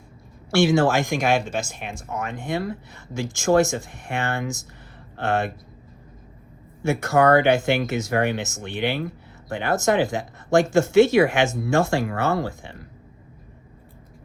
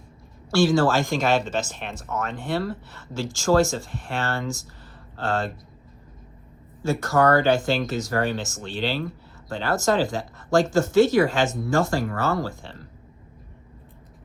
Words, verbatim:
even though I think I have the best hands on him, the choice of hands, uh, the card I think is very misleading. But outside of that, like, the figure has nothing wrong with him.